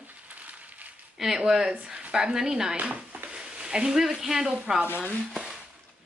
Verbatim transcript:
and it was five ninety-nine. I think we have a candle problem.